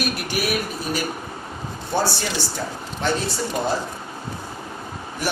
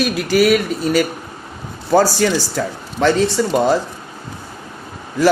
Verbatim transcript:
detailed in a Persian style. My reaction was